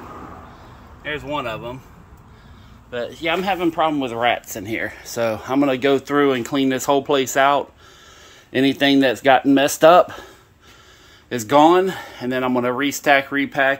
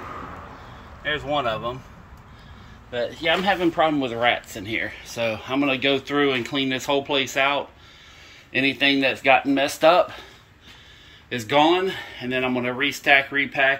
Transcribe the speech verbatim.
There's one of them. But yeah, I'm having a problem with rats in here. So I'm going to go through and clean this whole place out. Anything that's gotten messed up is gone. And then I'm going to restack, repack,